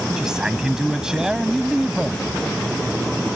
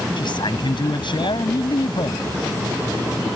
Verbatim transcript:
He sank into a chair and we leave her.